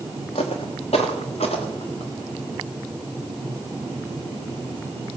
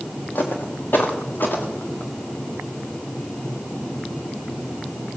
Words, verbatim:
(no speech)